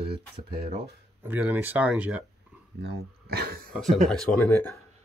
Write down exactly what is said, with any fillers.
It's appeared off. Have you had any signs yet? No. That's a nice one, isn't it?